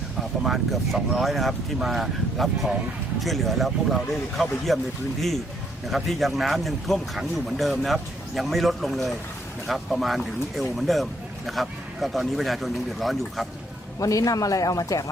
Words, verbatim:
ประมาณเกือบสองร้อยนะครับที่มารับของช่วยเหลือแล้วพวกเราได้เข้าไปเยี่ยมในพื้นที่นะครับที่ยังน้ำยังท่วมขังอยู่เหมือนเดิมนะครับยังไม่ลดลงเลยนะครับประมาณถึงเอวเหมือนเดิมนะครับก็ตอนนี้ประชาชนยังเดือดร้อนอยู่ครับวันนี้นำอะไรเอามาแจก